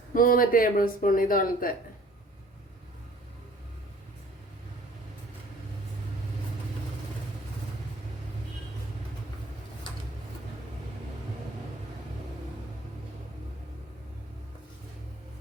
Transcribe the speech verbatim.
മൂന്ന് table spoon ഇതുപോലത്തെ